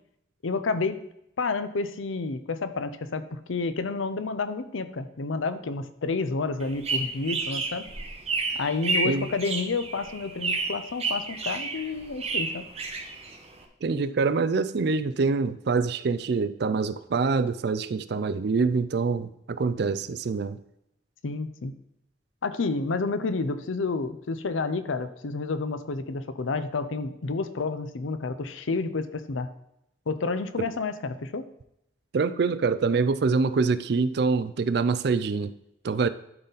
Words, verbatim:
eu acabei parando com esse, com essa prática, sabe? Porque, querendo ou não, demandava muito tempo, cara. Demandava o quê? Umas três horas ali por dia, pronto, sabe? Aí, hoje, com a academia, eu faço o meu treino de musculação, faço um cardio e é isso aí, sabe? Entendi, cara, mas é assim mesmo. Tem fases que a gente tá mais ocupado, fases que a gente tá mais livre, então acontece, assim mesmo. Sim, sim. Aqui, mas, ô meu querido, eu preciso, preciso chegar ali, cara. Preciso resolver umas coisas aqui da faculdade e tal. Tenho duas provas na segunda, cara. Eu tô cheio de coisa pra estudar. Outra hora a gente conversa mais, cara. Fechou? Tranquilo, cara. Também vou fazer uma coisa aqui, então tem que dar uma saidinha. Então vai.